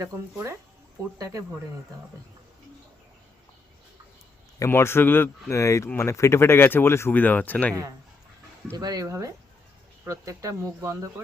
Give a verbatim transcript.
এরকম করে পুরটাকে ভরে নিতে হবে। এই মটরশুঁটিগুলো মানে ফেটে ফেটে গেছে বলে সুবিধা হচ্ছে নাকি? এবার এভাবে প্রত্যেকটা মুখ বন্ধ করে